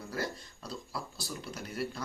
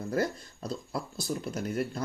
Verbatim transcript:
ಅಂದರೆ ಅದು ಆತ್ಮಸ್ವರೂಪದ ನಿಜ ಜ್ಞಾನ